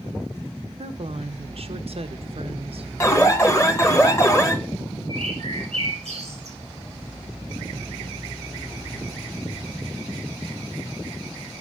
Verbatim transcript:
Purple eyes and short-sighted friends.